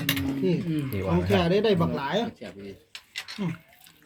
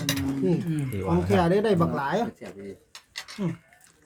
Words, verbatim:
นี่ของแท้ได้ได้บักหลาย